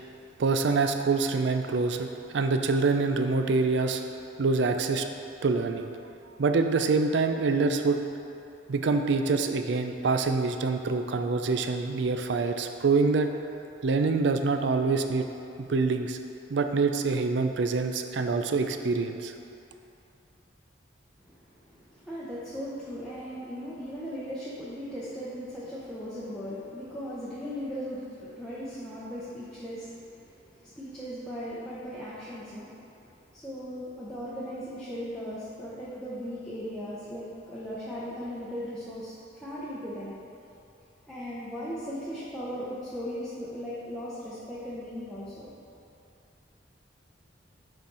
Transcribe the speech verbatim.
person as schools remain closed and the children in remote areas lose access to learning. But at the same time, elders would become teachers again, passing wisdom through conversation near fires, proving that learning does not always need buildings but needs a human presence and also experience. Ah, that's so true. And you know, even the leadership would be tested in such a frozen world because real leaders would rise not by speechless speeches by but by actions. No? So uh, the organizing shelters, protect the weak areas, like uh, sharing a limited resource fairly to them. And while selfish power would slowly sl- like lost respect and meaning also.